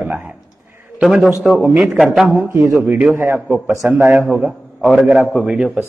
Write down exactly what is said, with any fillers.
करना है। तो मैं दोस्तों उम्मीद करता हूं कि ये जो वीडियो है आपको पसंद आया होगा, और अगर आपको वीडियो पसंद